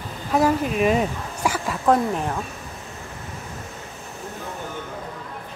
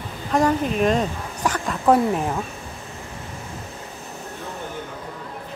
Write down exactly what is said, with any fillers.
화장실을 싹 바꿨네요.